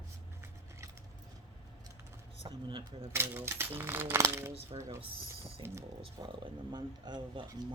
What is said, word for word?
Coming up for the Virgo singles. Virgo singles, whoa, in the month of March.